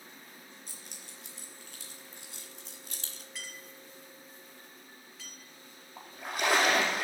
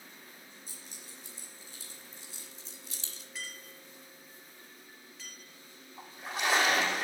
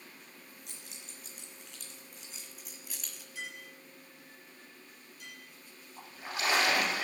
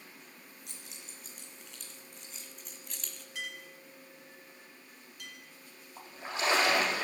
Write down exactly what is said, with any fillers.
(no speech)